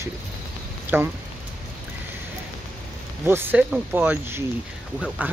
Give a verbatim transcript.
Então, você não pode...